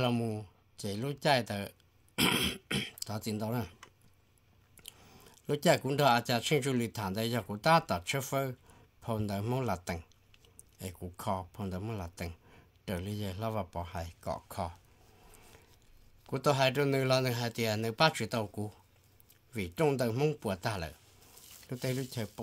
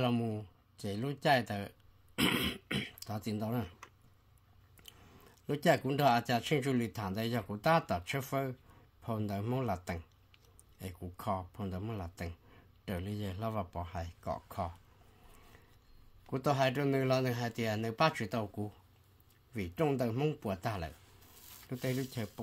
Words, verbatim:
là mù chỉ lối chạy từ ta tin đó nè lối chạy cũng được à cha chuyên du lịch thẳng đây giờ cũng ta tập chế phơi phong đại mông là tầng ấy cũng khó phong đại mông là tầng từ bây giờ là vào bỏ hải cọ khó cũng tôi hai đứa nữ là nữ hai tiền nữ ba chữ tàu cũ vì trong đời mông bùa ta lại lúc đây lúc chạy